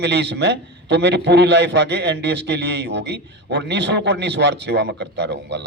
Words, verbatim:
मिली इसमें तो मेरी पूरी लाइफ आगे एनडीएस के लिए ही होगी और निःशुल्क और निस्वार्थ सेवा में करता रहूंगा।